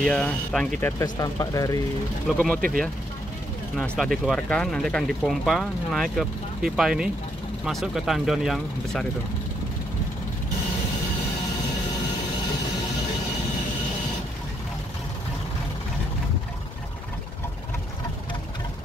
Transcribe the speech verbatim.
Ya, tangki tetes tampak dari lokomotif ya. Nah, setelah dikeluarkan nanti akan dipompa naik ke pipa ini, masuk ke tandon yang besar itu.